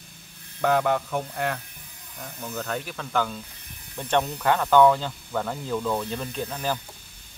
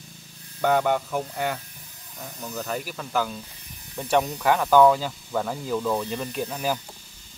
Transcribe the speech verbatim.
ba ba không A. Đó, mọi người thấy cái phân tầng bên trong cũng khá là to nha, và nó nhiều đồ nhiều linh kiện anh em.